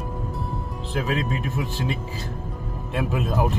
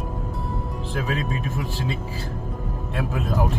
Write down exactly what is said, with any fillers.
It's a very beautiful scenic temple out here.